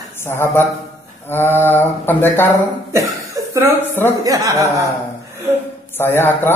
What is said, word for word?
sahabat uh, pendekar stroke. Stroke. Ya. Uh, saya Akram.